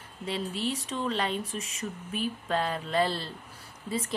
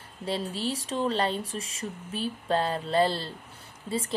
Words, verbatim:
then these two lines should be parallel. This